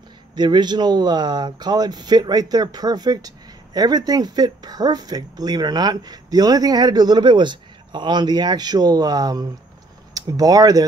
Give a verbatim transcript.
The original uh, collet fit right there perfect. Everything fit perfect, believe it or not. The only thing I had to do a little bit was on the actual um, bar there.